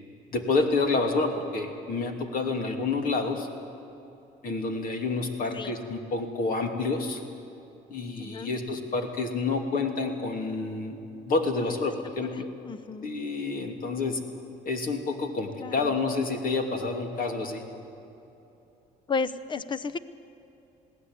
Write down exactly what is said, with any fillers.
de poder tirar la basura, porque me ha tocado en algunos lados en donde hay unos Sí. parques un poco amplios, Ujú. y estos parques no cuentan con botes de basura, por ejemplo. Ujú. Sí, entonces es un poco complicado, no Claro. sé si te haya pasado un caso así. Pues específi